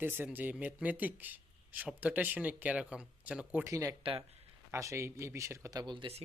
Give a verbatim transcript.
ভাবতেছেন যে ম্যাথমেটিক্স শব্দটা শুনে কিরকম যেন কঠিন একটা আসে, এই এই বিষয়ের কথা বলতেছি।